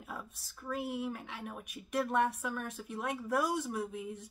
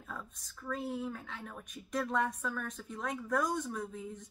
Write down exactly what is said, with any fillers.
of Scream and I Know What You Did Last Summer. So if you like those movies,